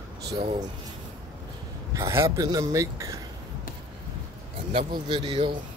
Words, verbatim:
So I happened to make another video